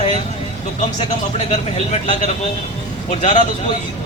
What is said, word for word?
है तो कम से कम अपने घर में हेलमेट ला कर रखो, और जा रहा तो उसको